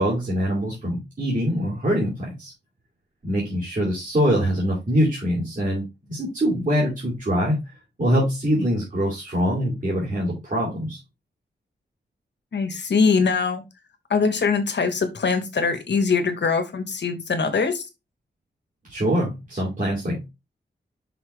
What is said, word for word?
bugs and animals from eating or hurting the plants, making sure the soil has enough nutrients and isn't too wet or too dry will help seedlings grow strong and be able to handle problems. I see. Now, are there certain types of plants that are easier to grow from seeds than others? Sure, some plants like